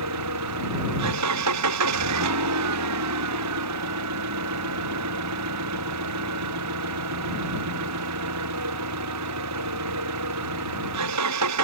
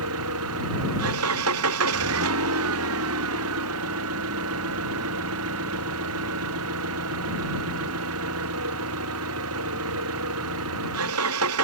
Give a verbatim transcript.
(no speech)